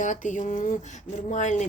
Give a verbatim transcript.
дати йому нормальний